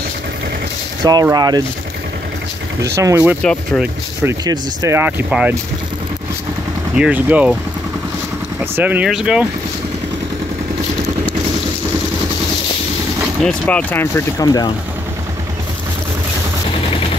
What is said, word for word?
It's all rotted. This is something we whipped up for, for the kids to stay occupied years ago. About seven years ago. And it's about time for it to come down.